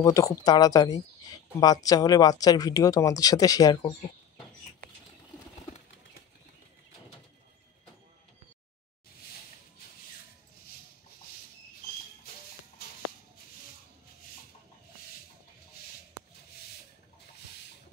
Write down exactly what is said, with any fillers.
ও তো খুব তাড়াতাড়ি বাচ্চা হলে বাচ্চার ভিডিও তোমাদের সাথে শেয়ার করব।